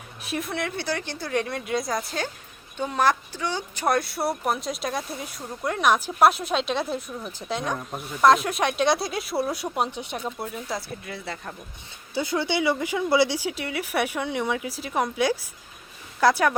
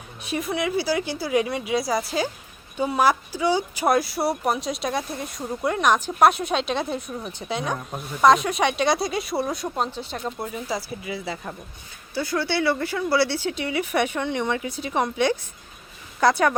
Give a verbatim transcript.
শিফনের ভিতরে কিন্তু রেডিমেড ড্রেস আছে, তো মাত্র ছয়শো পঞ্চাশ টাকা থেকে শুরু করে না আজকে পাঁচশো ষাট টাকা থেকে শুরু হচ্ছে, তাই না? পাঁচশো ষাট টাকা থেকে ষোলোশো পঞ্চাশ টাকা পর্যন্ত আজকে ড্রেস দেখাবো। তো শুরুতেই লোকেশন বলে দিচ্ছি, tulip fashion, new market city complex, কাঁচা